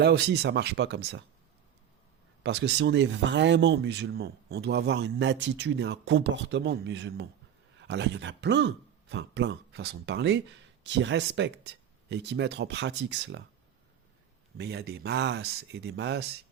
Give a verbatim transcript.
Là aussi, ça ne marche pas comme ça. Parce que si on est vraiment musulman, on doit avoir une attitude et un comportement de musulman. Alors il y en a plein, enfin plein, façon de parler, qui respectent et qui mettent en pratique cela. Mais il y a des masses et des masses